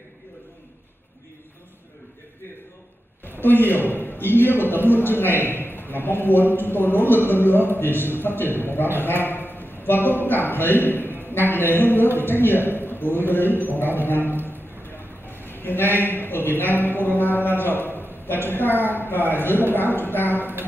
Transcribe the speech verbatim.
Tôi hiểu ý nghĩa của tấm huân chương này là mong muốn chúng tôi nỗ lực hơn nữa vì sự phát triển của bóng đá Việt Nam, và tôi cũng cảm thấy nặng nề hơn nữa về trách nhiệm đối với bóng đá Việt Nam. Hiện nay ở Việt Nam corona lan rộng và chúng ta và giới bóng đá của chúng ta